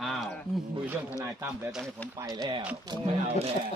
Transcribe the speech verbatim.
อ้าวคุยเรื่องทนายตั้มแล้วตอนนี้ผมไปแล้วผมไม่เอาแล้ว